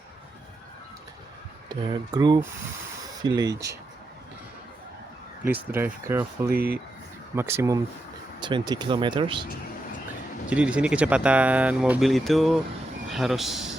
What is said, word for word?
The Grove Village. Please drive carefully, maximum twenty kilometers. Jadi di sini kecepatan mobil itu harus